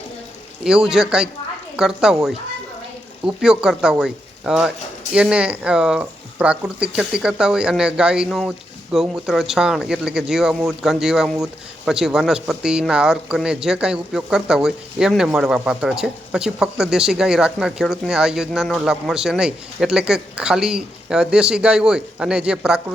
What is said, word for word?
એવું જે કાંઈક કરતા હોય, ઉપયોગ કરતા હોય એને પ્રાકૃતિક ખેતી કરતા હોય અને ગાયનું ગૌમૂત્ર છાણ એટલે કે જીવામૃત, ઘનજીવામૃત, પછી વનસ્પતિના અર્કને જે કાંઈ ઉપયોગ કરતા હોય એમને મળવા પાત્ર છે. પછી ફક્ત દેશી ગાય રાખનાર ખેડૂતને આ યોજનાનો લાભ મળશે નહીં. એટલે કે ખાલી દેશી ગાય હોય અને જે પ્રાકૃતિક